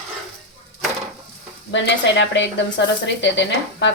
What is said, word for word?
બંને સાઈડ આપણે એકદમ સરસ રીતે તેને